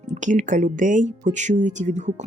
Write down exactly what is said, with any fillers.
кілька людей почують і відгукнуться.